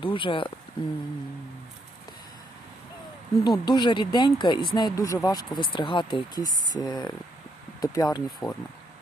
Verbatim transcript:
Дуже, ну, дуже ріденька і з нею дуже важко вистригати якісь топіарні форми.